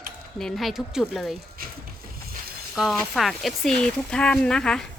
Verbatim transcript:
เน้นให้ทุกจุดเลยก็ฝาก เอฟ ซี ทุกท่านนะคะ